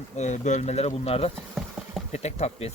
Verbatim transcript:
bölmelere bunlarda petek takviyesi.